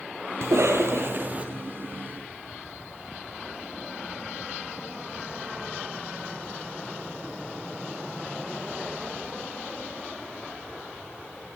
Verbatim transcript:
(no speech)